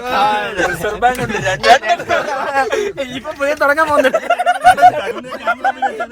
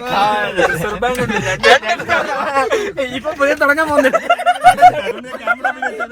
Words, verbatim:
ഇപ്പൊ പുതിയ തുടങ്ങാൻ പോകുന്നുണ്ട്.